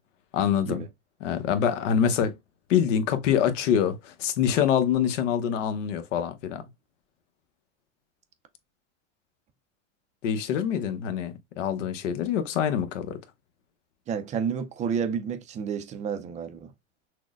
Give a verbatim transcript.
Anladım. gibi. Evet, ya ben hani mesela bildiğin kapıyı açıyor. Nişan aldığında nişan aldığını anlıyor falan filan. Değiştirir miydin hani aldığın şeyleri yoksa aynı mı kalırdı? Yani kendimi koruyabilmek için değiştirmezdim galiba.